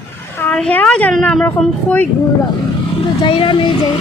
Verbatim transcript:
আর হ্যাঁ জানে না আমরা এখন কই ঘুরলাম, কিন্তু যাইলাম এই যে